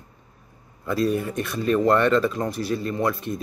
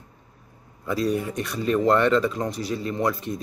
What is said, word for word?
غادي يخليه واعر هذاك لونتيجين اللي موالف كيدير